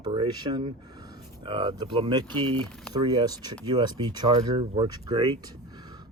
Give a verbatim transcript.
operation. Uh, the Blamicki three S U S B charger works great.